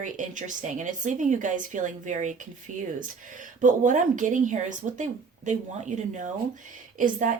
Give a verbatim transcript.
very interesting, and it's leaving you guys feeling very confused. But what I'm getting here is what they they want you to know is that